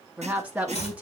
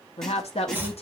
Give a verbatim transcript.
Perhaps that would be